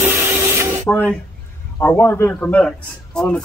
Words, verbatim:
spray our water vinegar mix on the